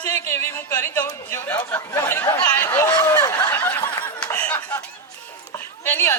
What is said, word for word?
છે કેવી હું કરી દઉં જો એની